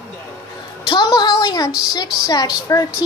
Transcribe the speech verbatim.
Tom Mahaly had six sacks, thirteen